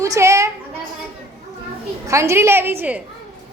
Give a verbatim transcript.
શું છે? ખંજરી લેવી છે.